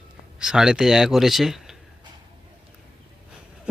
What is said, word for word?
সাড়েতে জায়গা করেছে।